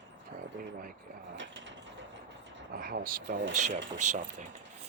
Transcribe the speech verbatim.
Probably like uh, a house fellowship or something.